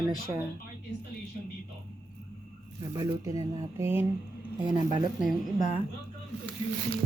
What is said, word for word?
Ano siya? Nabalutin na natin. Ayan, nabalot na yung iba.